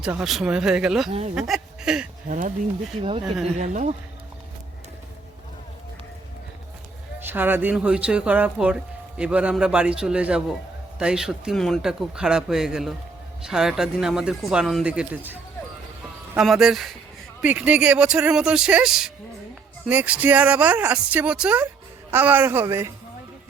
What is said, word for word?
যাওয়ার সময় হয়ে গেল। সারাদিন কিভাবে কেটে গেল। সারাদিন হইচই করার পর এবার আমরা বাড়ি চলে যাব, তাই সত্যি মনটা খুব খারাপ হয়ে গেল। সারাটা দিন আমাদের খুব আনন্দে কেটেছে। আমাদের পিকনিক এবছরের মতন শেষ, নেক্সট ইয়ার আবার আসছে বছর আবার হবে।